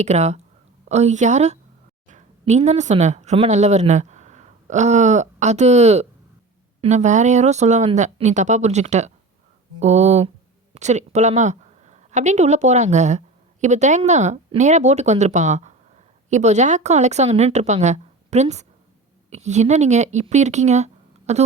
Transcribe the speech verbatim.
கேட்குறா. யார்? நீ தானே சொன்ன ரொம்ப நல்லவர்னு. அது நான் வேற யாரோ சொல்ல வந்தேன், நீ தப்பாக புரிஞ்சுக்கிட்ட. ஓ சரி போகலாமா அப்படின்ட்டு உள்ளே போகிறாங்க. இப்போ தேங் தான் நேராக போட்டுக்கு வந்திருப்பான். இப்போ ஜாக்கும் அலெக்ஸும் அங்கே நின்றுட்டுருப்பாங்க. பிரின்ஸ் என்ன நீங்கள் இப்படி இருக்கீங்க?